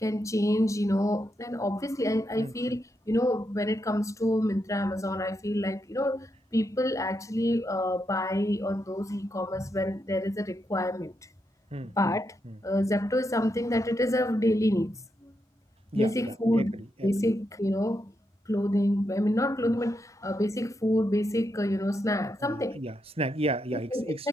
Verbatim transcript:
can change, you know. And obviously I, I feel, you know, when it comes to Myntra, Amazon, I feel like, you know, people actually uh, buy on those e-commerce when there is a requirement. Hmm. But Hmm. uh, Zepto is something that it is a daily needs, Yeah, basic yeah, food, agree, agree. basic, you know, clothing. I mean, not clothing, but uh, basic food, basic, uh, you know, snack, Uh, something. yeah, snack. Yeah, yeah. It's, It's it's like